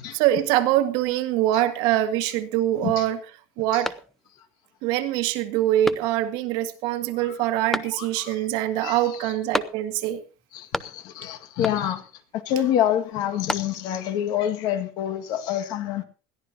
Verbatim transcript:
So it's about doing what uh, we should do, or what when we should do it, or being responsible for our decisions and the outcomes, I can say. Yeah, actually, we all have dreams, right? We all set goals. Uh, someone